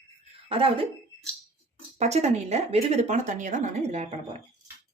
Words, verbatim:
அதாவது பச்சை தண்ணி இல்லை, வெது வெதுப்பான தண்ணியை தான் நான் இதில் ஆட் பண்ண போகிறேன்.